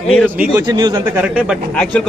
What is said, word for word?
మీరు మీకు వచ్చిన న్యూస్ అంతా కరెక్టే, బట్ యాక్చువల్